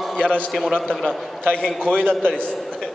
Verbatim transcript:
やらせてもらったから大変光栄だったです。